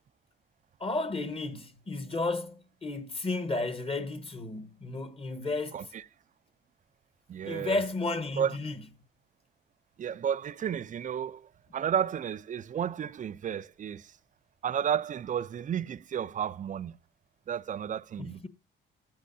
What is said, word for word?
All they need is just a team that is ready to, you know, invest compete. Yeah, invest money in but the league. yeah, but the thing is, you know, another thing is is one thing to invest is another thing. Does the league itself have money? That's another thing you